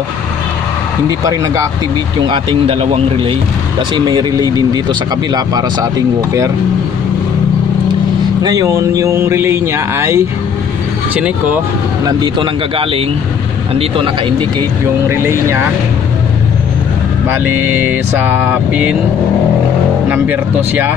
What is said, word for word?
hindi pa rin nag-activate yung ating dalawang relay kasi may relay din dito sa kabila para sa ating woofer. Ngayon yung relay niya ay sinek ko, nandito nang gagaling, nandito naka-indicate yung relay niya, bali sa pin number two siya.